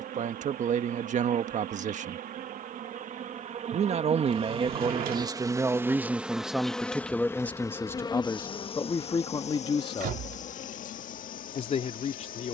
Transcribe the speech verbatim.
by interpolating a general proposition. We not only may, according to Mister Mill, reason from some particular instances to others, but we frequently do so. As they had reached the